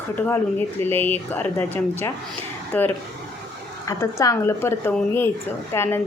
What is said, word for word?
खट घालून घेतलेलं आहे एक अर्धा चमचा. तर आता चांगलं परतवून घ्यायचं. त्यानंतर